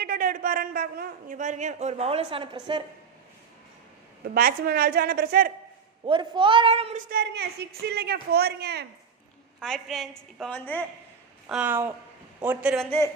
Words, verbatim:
எடுப்பாரான்னு பார்க்கணும். இங்கே பாருங்கள், ஒரு பவுலர்ஸ் ஆன ப்ரெஷர், இப்போ பேட்ஸ்மேன் ஆல்சோ ஆன ப்ரெஷர், ஒரு ஃபோரோட முடிச்சிட்டாருங்க. சிக்ஸ் இல்லைங்க, ஃபோருங்க. ஹாய் ஃப்ரெண்ட்ஸ், இப்போ வந்து ஒருத்தர் வந்து